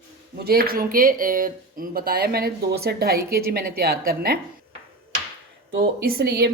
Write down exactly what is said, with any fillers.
मुझे चूँकि बताया मैंने दो से ढाई के जी मैंने तैयार करना है, तो इसलिए